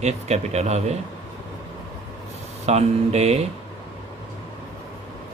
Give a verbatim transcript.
S capital হবে Sunday